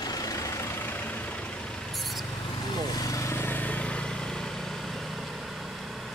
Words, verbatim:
(no speech)